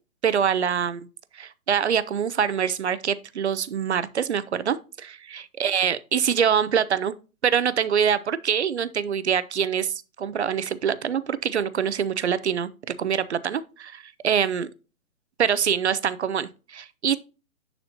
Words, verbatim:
pero a la, eh, había como un farmers market los martes, me acuerdo, eh, y sí llevaban plátano, pero no tengo idea por qué y no tengo idea quiénes compraban ese plátano porque yo no conocí mucho latino que comiera plátano. Em, pero sí, no es tan común. Y